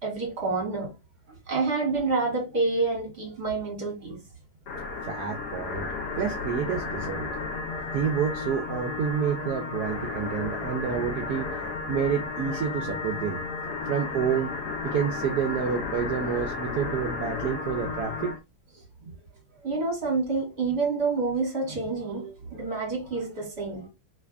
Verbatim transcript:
every corner. I had been rather pay and keep my mental peace. Fair point. Plus, creators deserve it. They work so hard to make uh, quality content, and uh, O T T made it easier to support them. From home, we can sit in our pajamas without uh, battling for the traffic. You know something, even though movies are changing, the magic is the same.